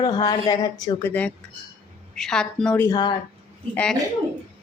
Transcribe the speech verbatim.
হার দেখাচ্ছে ওকে, দেখ সাত নড়ি হার এক